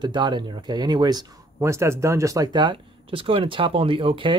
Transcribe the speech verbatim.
the dot in there, okay? Anyways, once that's done just like that, just go ahead and tap on the OK.